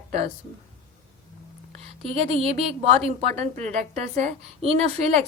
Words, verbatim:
ठीक है, तो ये भी एक बहुत इंपॉर्टेंट प्रेडिक्टर्स है इन अ फील्ड